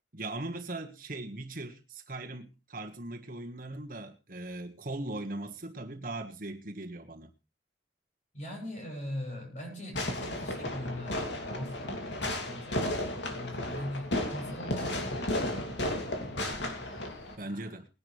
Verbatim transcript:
Ya ama mesela şey Witcher, Skyrim tarzındaki oyunların da e, kolla oynaması tabii daha bir zevkli geliyor bana. Yani e, bence şey oyunlar mouse olacak. Yani klavye ile konsola daha çok uyumlu. Bence de.